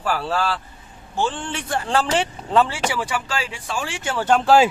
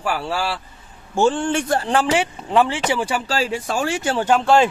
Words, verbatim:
Khoảng bốn lít, năm lít, năm lít trên một trăm cây đến sáu lít trên một trăm cây.